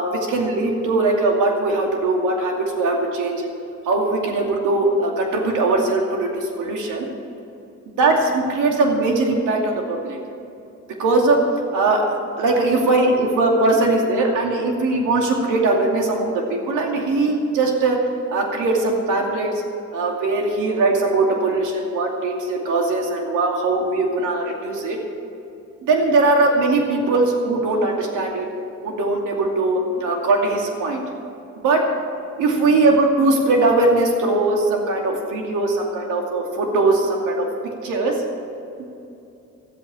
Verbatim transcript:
which can lead to like uh, what we have to do, what habits we have to change, how we can able to uh, contribute ourselves to reduce pollution. That creates a major impact on the public, because uh, like if I if a person is there and if he wants to create awareness among the people and he just uh, uh, creates some pamphlets uh, where he writes about the pollution, what its causes and how we are gonna reduce it, then there are many people who don't understand it, who don't able to uh, got his point. But if we able to spread awareness through some kind of videos, some kind of uh, photos, some kind of pictures,